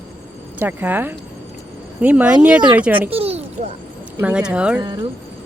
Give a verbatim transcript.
ചക്ക നീ മാന്യമായിട്ട് കഴിച്ചു കാണിക്കും മാങ്ങാച്ചാറും